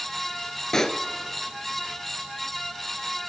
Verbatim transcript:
(no speech)